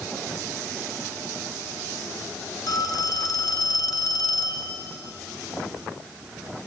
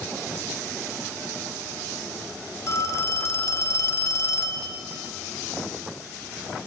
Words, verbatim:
(no speech)